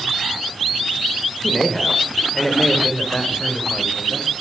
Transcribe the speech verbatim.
He may have, and it may have been that that turned upon him.